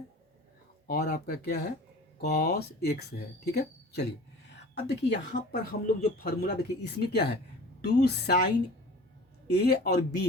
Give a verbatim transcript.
और आपका क्या है कॉस एक्स है। ठीक है, चलिए अब देखिए यहाँ पर हम लोग जो फार्मूला देखिए इसमें क्या है टू साइन ए और बी